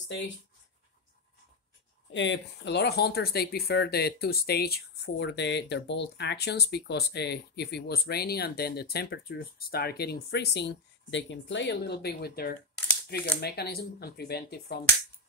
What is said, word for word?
stage. Uh, a lot of hunters, they prefer the two stage for the their bolt actions, because uh, if it was raining and then the temperatures start getting freezing, they can play a little bit with their trigger mechanism and prevent it from